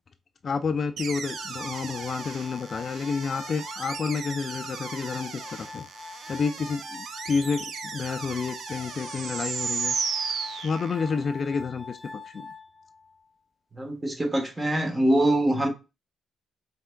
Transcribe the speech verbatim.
आप और मैं ठीक है, वो तो वहाँ भगवान थे तो उन्होंने बताया, लेकिन यहाँ पे आप और मैं कैसे रिलेट कर सकते हैं कि धर्म किस तरफ है? कभी किसी चीज़ में बहस हो रही है, कहीं पे कहीं लड़ाई हो रही है, तो वहाँ पे अपन कैसे डिसाइड करें कि धर्म किसके पक्ष में है? धर्म किसके पक्ष में है, वो हम